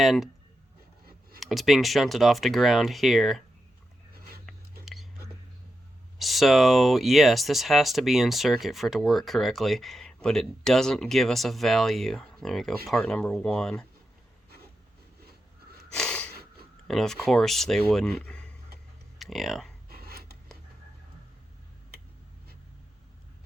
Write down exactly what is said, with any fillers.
and it's being shunted off the ground here. So yes, this has to be in circuit for it to work correctly, but it doesn't give us a value. There we go, part number one. And of course they wouldn't. Yeah.